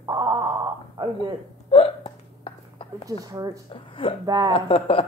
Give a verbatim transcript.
Ah, I'm good. It just hurts bad.